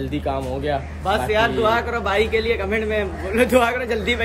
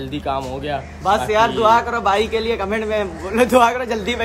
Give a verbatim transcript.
जल्दी काम हो गया। बस यार दुआ करो भाई के लिए, कमेंट में बोलो दुआ करो जल्दी।